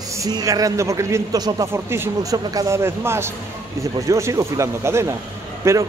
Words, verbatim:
sigue arreando porque el viento sopla fortísimo y sopla cada vez más. Dice, pues yo sigo filando cadena. Pero